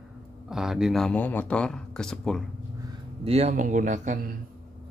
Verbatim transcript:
uh, dinamo motor ke sepul. Dia menggunakan